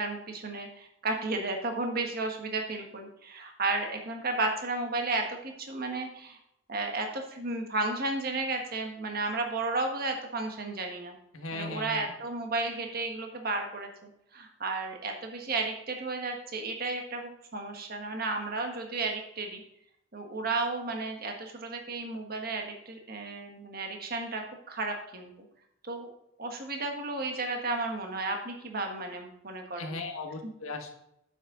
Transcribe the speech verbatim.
পিছনে কাটিয়ে দেয়। তখন বেশি অসুবিধা ফিল করি। আর এখনকার বাচ্চারা মোবাইলে এত কিছু মানে অ্যা এত ফি ফাংশন জেনে গেছে, মানে আমরা বড়রাও বোধহয় এত ফাংশন জানি না। হ্যাঁ, মানে হ্যাঁ, ওরা হ্যাঁ। এত মোবাইল ঘেঁটে এগুলোকে বার করেছে। আর এত বেশি অ্যাডিক্টেড হয়ে যাচ্ছে, এটাই একটা সমস্যা। মানে আমরাও যদিও অ্যাডিক্টেডই। তো ওরাও মানে এত ছোট থেকেই মোবাইলের অ্যাডিক্টেড অ্যা মানে অ্যাডিকশন টা খুব খারাপ কিন্তু। তো অসুবিধাগুলো ওই জায়গাতে আমার মনে হয়। আপনি কি ভাব মানে মনে করেন? হ্যাঁ, অবশ্যই আস